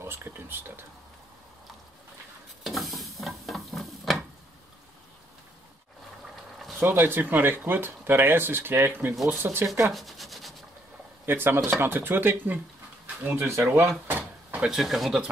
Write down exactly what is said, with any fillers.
ausgedünstet. So, da jetzt sieht man recht gut, der Reis ist gleich mit Wasser circa. Jetzt werden wir das Ganze zudecken und ins Rohr bei ca. hundertzwanzig